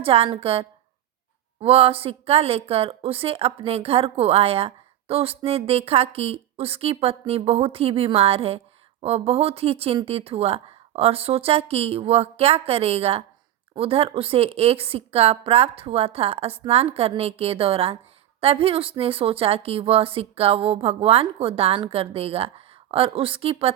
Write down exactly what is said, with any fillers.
जानकर वह सिक्का लेकर उसे अपने घर को आया तो उसने देखा कि उसकी पत्नी बहुत ही बीमार है। वह बहुत ही चिंतित हुआ और सोचा कि वह क्या करेगा। उधर उसे एक सिक्का प्राप्त हुआ था स्नान करने के दौरान। तभी उसने सोचा कि वह सिक्का वो भगवान को दान कर देगा और उसकी पत्नी